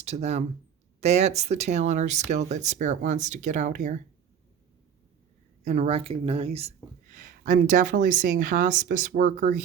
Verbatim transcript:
to them. That's the talent or skill that Spirit wants to get out here and recognize. I'm definitely seeing hospice worker